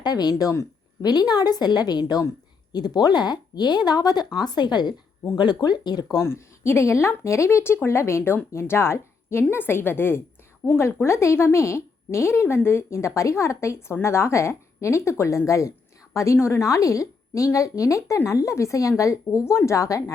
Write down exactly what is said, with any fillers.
கட்ட வேண்டும், வெளிநாடு செல்ல வேண்டும், இதுபோல ஏதாவது ஆசைகள் உங்களுக்குள் இருக்கும். இதையெல்லாம் நிறைவேற்றி கொள்ள வேண்டும் என்றால் என்ன செய்வது? உங்கள் குலதெய்வமே நேரில் வந்து இந்த பரிகாரத்தை சொன்னதாக நினைத்து கொள்ளுங்கள். பதினொரு நாளில் நீங்கள் நினைத்த நல்ல விஷயங்கள் ஒவ்வொன்றாக